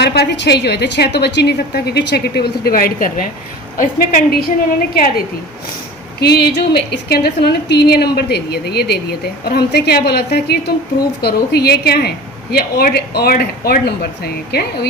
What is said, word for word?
हमारे पास ही छः ही होते, छः तो बच ही नहीं सकता क्योंकि छः के टेबल से डिवाइड कर रहे हैं। और इसमें कंडीशन उन्होंने क्या दी थी कि ये जो इसके अंदर से उन्होंने तीन ये नंबर दे दिए थे, ये दे दिए थे और हमसे क्या बोला था कि तुम प्रूव करो कि ये क्या है, ये ऑड ऑड है, ऑड नंबर्स हैं, ये क्या है,